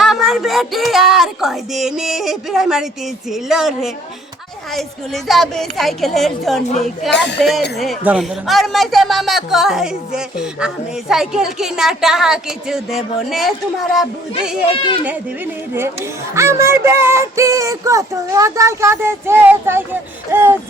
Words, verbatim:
আমার বেটি আর কয়দিন প্রাইমারিতে ছিল রে, হাই স্কুলে যাবে সাইকেলের জন্য কাঁদে রে। ওর মাঝে মামা কয় যে আমি সাইকেল কিনা টাকা কিছু দেব নে, তোমার বুদ্ধি কিনে দিবি নি রে। আমার বেটি কত আদায় কাঁদেছে সাইকেল